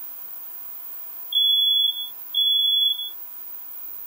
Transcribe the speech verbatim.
(no speech)